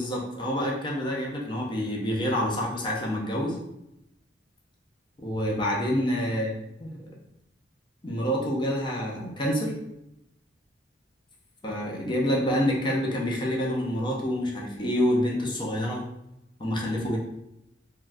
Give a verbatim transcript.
بالظبط، هو بقى الكلب ده جايب لك ان هو بي- بيغير على صاحبه ساعة لما اتجوز. وبعدين آه، مراته جالها كانسر. فجايب لك بقى ان الكلب كان بيخلي باله من مراته ومش عارف ايه، والبنت الصغيرة هم خلفوا بنت.